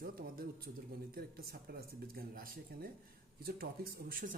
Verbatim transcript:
তোমাদের উচ্চ দৈর্ঘ্য গণিতের একটা চ্যাপ্টার আছে বীজগণিত রাশি, এখানে কিছু টপিকস অবশ্যই